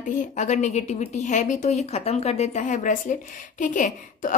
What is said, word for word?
है, अगर नेगेटिविटी है भी तो ये खत्म कर देता है ब्रेसलेट। ठीक है, तो